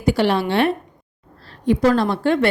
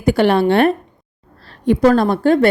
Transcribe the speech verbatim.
சேர்த்துக்கலாங்க. இப்போ நமக்கு